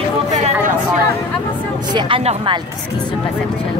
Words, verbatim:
C'est anormal tout ce qui se passe actuellement.